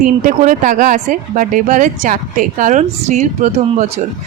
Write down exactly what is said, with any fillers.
তিনটে করে তাগা আছে, বাট এবারে চারটে, কারণ শ্রীর প্রথম বছর।